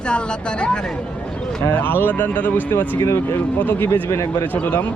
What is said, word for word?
আল্লাহ দান এখানে আল্লাহ দান তা তো বুঝতে পারছি, কিন্তু কত কি বেচবেন একবারে ছোট দাম?